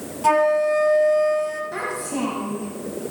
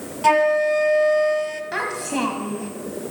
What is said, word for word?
Accent.